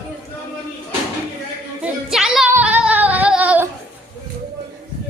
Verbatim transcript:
ચાલો